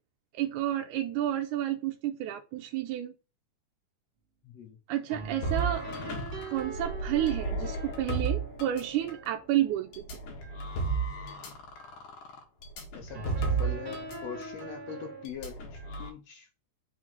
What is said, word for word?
एक और एक दो और सवाल पूछती हूँ, फिर आप पूछ लीजिएगा। जी, जी। अच्छा, ऐसा कौन-सा फल है जिसको पहले पर्शियन एप्पल बोलते थे? ऐसा कौन सा फल है? पर्शियन एप्पल तो पियर पीच